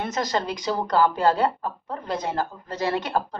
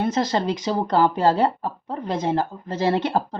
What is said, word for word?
answer cervix है वो कहाँ पे आ गया, अपर वेजाइना, वेजाइना के अपर